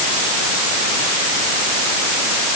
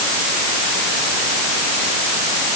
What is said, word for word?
(no speech)